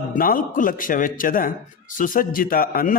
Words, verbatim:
ನಾಲ್ಕು ಲಕ್ಷ ವೆಚ್ಚದ ಸುಸಜ್ಜಿತ ಅನ್ನ